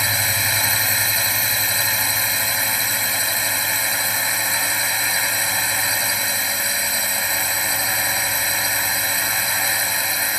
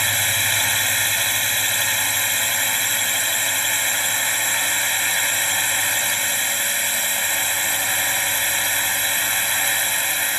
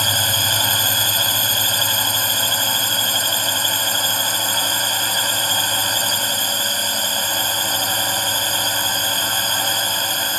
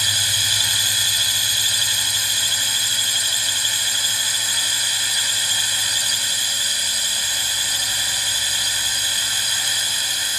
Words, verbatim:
(no speech)